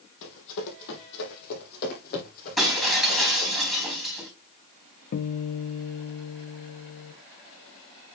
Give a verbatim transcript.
(no speech)